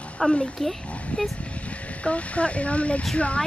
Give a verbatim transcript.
I'm gonna get his golf cart and I'm gonna drive.